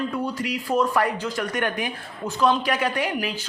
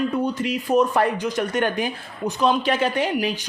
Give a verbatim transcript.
to three four five जो चलते रहते हैं उसको हम क्या कहते हैं, नेचुरल